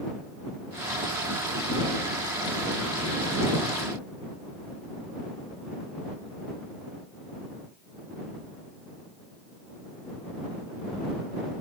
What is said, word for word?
(no speech)